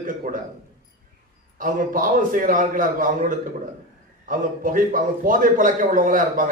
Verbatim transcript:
இருக்கக்கூடாது. அவங்க பாவம் செய்கிற ஆட்களா இருக்கும், அவங்களோட இருக்கக்கூடாது. அவங்க புகை அவங்க போதை பழக்கம் உள்ளவங்களா இருப்பாங்க.